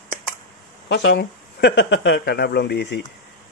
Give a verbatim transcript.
Kosong karena belum diisi.